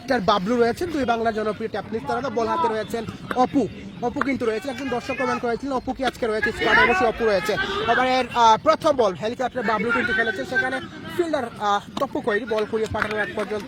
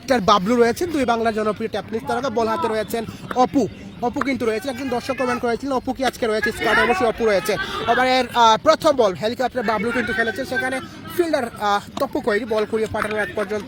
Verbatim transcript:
Doctor Bablu রয়েছেন, দুই বাংলা জনপ্রিয় ট্যাপনিস তারকা। বল হাতে রয়েছেন অপু, অপু কিন্তু রয়েছে। একজন দর্শক কমেন্ট করেছিলেন অপু কি আজকে রয়েছে স্কোয়াড, অবশ্যই অপু রয়েছে। এবারে প্রথম বল হেলিকপ্টার বাবলু কিন্তু খেলেছে, সেখানে ফিল্ডার তপ্পু কইরি বল করিয়ে পাঠানো এক পর্যন্ত